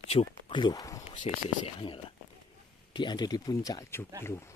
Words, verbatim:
Joglo, sik-sik angel. Di ada di puncak Joglo.